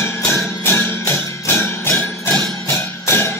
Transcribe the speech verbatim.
(no speech)